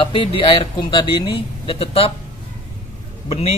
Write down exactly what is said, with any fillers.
Tapi di air kum tadi ini dia tetap bening.